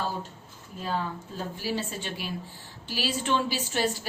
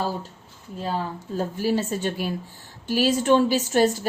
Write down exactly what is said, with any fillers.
out. Yeah, lovely message again. Please don't be stressed,